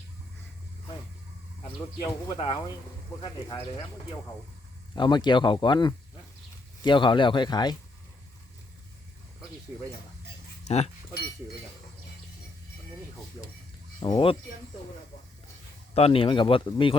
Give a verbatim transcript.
ไม่อันรถเกี่ยวคู่ปตาเขาพวกขั้นไหนขายเลยฮะเมื่อเกี่ยวเขาเอามาเกี่ยวเขาก่อนเกี่ยวเขาแล้วค่อยขายเขาดีสื่อไปยังฮะเขาดีสื่อไปยังมันไม่มีเขาเกี่ยวโอ้ตอนนี้มันกับว่ามีคน